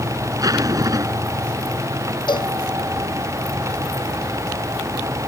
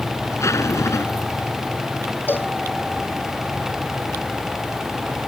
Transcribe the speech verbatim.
(no speech)